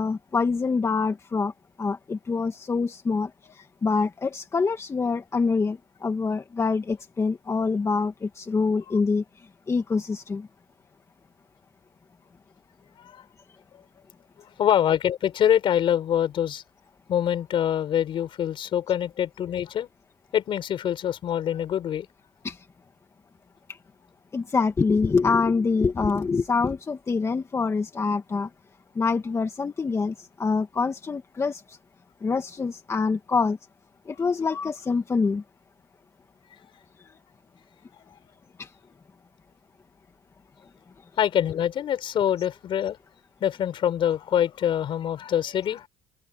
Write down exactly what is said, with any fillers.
poison dart frog. Uh, it was so small, but its colors were unreal. Our guide explained all about its role in the ecosystem. Wow, I can picture it. I love uh, those moments uh, where you feel so connected to nature. It makes you feel so small in a good way. Exactly, and the uh, sounds of the rainforest at uh, night were something else. Uh, constant crisps, rustles, and calls. It was like a symphony. I can imagine it's so different different from the quiet uh, hum of the city.